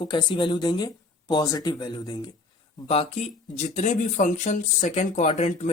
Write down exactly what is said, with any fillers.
को कैसी वैल्यू देंगे, पॉजिटिव वैल्यू देंगे। बाकी जितने भी फंक्शन सेकेंड क्वाड्रेंट में